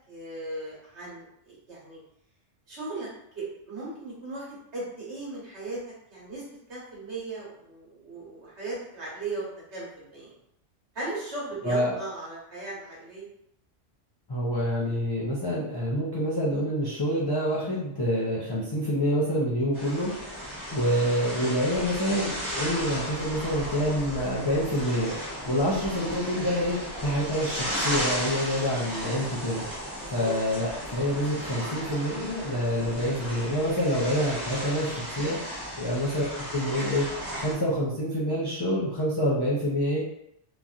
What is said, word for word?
آآ عن يعني شغلك ممكن يكون واخد قد إيه من حياتك، يعني نسبة كام في المِيّة و و وحياتك العائلية واخدة كام في المِيّة؟ هل الشغل بيطغى ف على الحياة العائلية؟ هو يعني مثلًا يعني ممكن مثلًا نقول إن الشغل ده واخد خمسين في المِيّة مثلًا من اليوم كلّه، و والعيلة مثلًا قُل هتاخد مثلًا كام أربعين في المِيّة والعشرة في المِيّة دول بقى إيه الحاجات بقى الشخصية بقى اللي هي بعيدة عن العيلة وكده، فلأ فهي بنسبة خمسين في المِيّة ل لأربعين في المِيّة إنما مثلًا لو بعيدًا عن حياتي أنا الشخصية، يبقى مثلًا ممكن نقول إيه خمسة وخمسين في المِيّة للشغل وخمسة وأربعين في المِيّة إيه